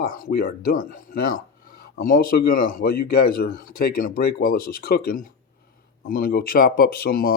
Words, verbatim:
Ah, we are done. Now, I'm also going to, while you guys are taking a break while this is cooking, I'm going to go chop up some uh,